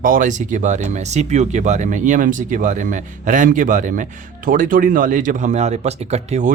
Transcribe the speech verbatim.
power IC के बारे में, सीपीयू के बारे में, ईएमएमसी के बारे में, रैम के बारे में थोड़ी थोड़ी नॉलेज जब हमारे पास इकट्ठे हो